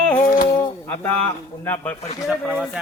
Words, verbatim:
आता पुन्हा परतीचा प्रवास